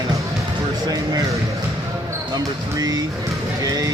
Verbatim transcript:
For Saint Mary's, number three, J.